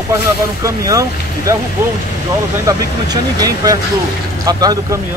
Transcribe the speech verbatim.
Passando agora um caminhão e derrubou os tijolos, ainda bem que não tinha ninguém perto do, atrás do caminhão.